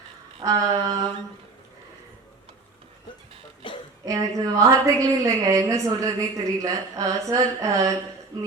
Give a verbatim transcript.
எனக்கு வார்த்தைகளே இல்லைங்க, என்ன சொல்கிறதே தெரியல. சார்